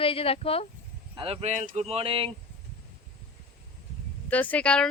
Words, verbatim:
এই যে দেখো, হ্যালো ফ্রেন্ডস, গুড মর্নিং। তো সে কারণে